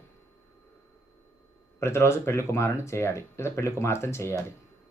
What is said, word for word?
ప్రతిరోజు పెళ్లి కుమారుని చేయాలి లేదా పెళ్లి కుమార్తెను చేయాలి.